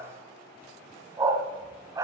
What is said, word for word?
(no speech)